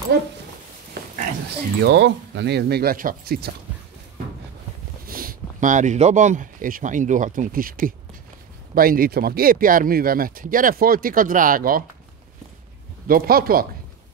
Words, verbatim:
Hopp. Ez az jó. Na nézd, még le csak cica. Már is dobom, és már indulhatunk is ki. Beindítom a gépjárművemet. Gyere, Foltika drága! Dobhatlak?